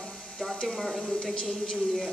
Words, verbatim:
Doctor Martin Luther King Junior